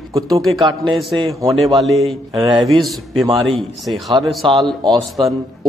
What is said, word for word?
कुत्तों के काटने से होने वाली रेबीज बीमारी से हर साल औसतन